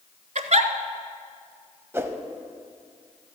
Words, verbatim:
(no speech)